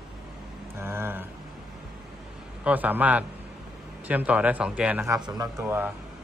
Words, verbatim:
อ่าก็สามารถเชื่อมต่อได้สองแกนนะครับสำหรับตัว